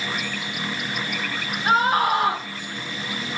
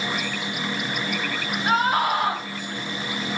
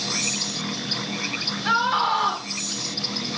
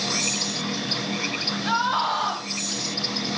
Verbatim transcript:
(no speech)